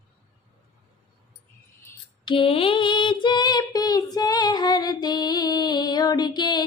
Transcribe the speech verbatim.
के जे पीछे हर दी उड़ के